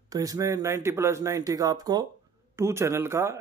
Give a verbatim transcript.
तो इसमें ninety plus ninety का आपको टू चैनल का